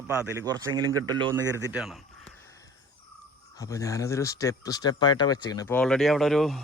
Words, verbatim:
അപ്പോൾ അതിൽ കുറച്ചെങ്കിലും കിട്ടുമല്ലോ എന്ന് കരുതിയിട്ടാണ്. അപ്പോൾ ഞാനതൊരു സ്റ്റെപ്പ് സ്റ്റെപ്പായിട്ടാണ് വെച്ചിരിക്കുന്നത്. ഇപ്പോൾ ഓൾറെഡി അവിടെ ഒരു